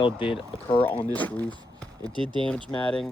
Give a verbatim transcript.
did occur on this roof. It did damage matting.